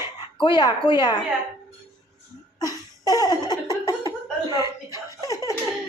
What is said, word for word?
Kuya, kuya. Kuya.